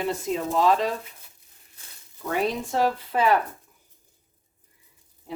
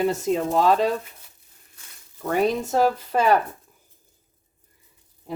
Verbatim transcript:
going to see a lot of grains of fat